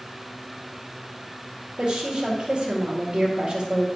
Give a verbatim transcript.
But she shall kiss her, mamma, dear precious Luke.